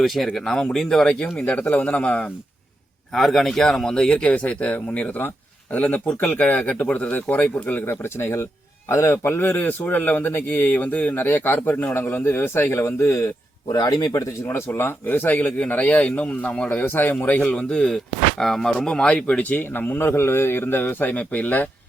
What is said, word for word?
விஷயம் இருக்குது. நாம் முடிந்த வரைக்கும் இந்த இடத்துல வந்து நம்ம ஆர்கானிக்காக நம்ம வந்து இயற்கை விவசாயத்தை முன்னிறுத்துறோம். அதில் இந்த புற்கள் க கட்டுப்படுத்துறது கோரை புற்கள் இருக்கிற பிரச்சனைகள், அதில் பல்வேறு சூழலில் வந்து இன்னைக்கு வந்து நிறைய கார்பரேட் நிறுவனங்கள் வந்து விவசாயிகளை வந்து ஒரு அடிமைப்படுத்திச்சுன்னு கூட சொல்லலாம். விவசாயிகளுக்கு நிறைய இன்னும் நம்மளோட விவசாய முறைகள் வந்து ரொம்ப மாறி போயிடுச்சு. நம் முன்னோர்கள் இருந்த விவசாயம் இப்போ இல்லை.